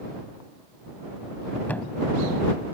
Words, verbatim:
(no speech)